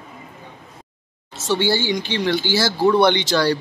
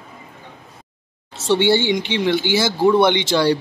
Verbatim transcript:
सो भैया जी इनकी मिलती है गुड़ वाली चाय।